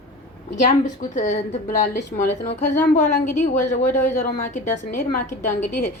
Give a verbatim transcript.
ያን ብስኩት እንትን ብላለች ማለት ነው። ከዛም በኋላ እንግዲህ ወደ ወይዘሮ ማኪዳ ስንሄድ ማኪዳ እንግዲህ